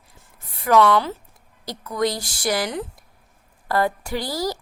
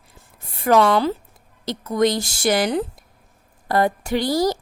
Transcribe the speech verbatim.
from equation uh, three